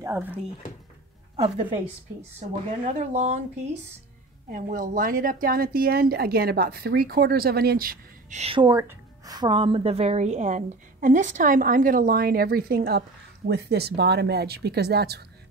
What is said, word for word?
of the of the base piece. So we'll get another long piece and we'll line it up down at the end, again about three quarters of an inch short from the very end. And this time I'm going to line everything up with this bottom edge because that's